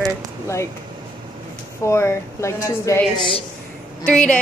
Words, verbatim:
like for like two days, three days.